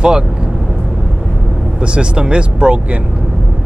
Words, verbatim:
fuck, the system is broken.